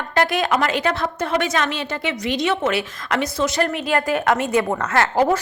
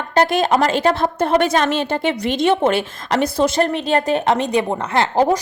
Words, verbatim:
রাগটাকে আমার এটা ভাবতে হবে যে আমি এটাকে ভিডিও করে আমি সোশ্যাল মিডিয়াতে আমি দেবো না। হ্যাঁ, অবশ্যই